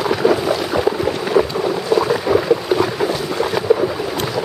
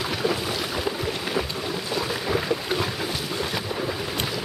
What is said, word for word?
(no speech)